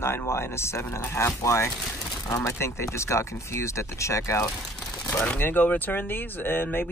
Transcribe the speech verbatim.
nine Y and a seven and a half Y. Um, I think they just got confused at the checkout. But I'm gonna go return these and maybe